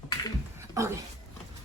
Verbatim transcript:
Okay.